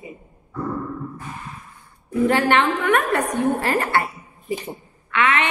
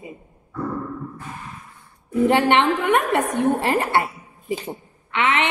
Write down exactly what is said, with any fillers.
Plural noun pronoun plus you and I. लिखो आई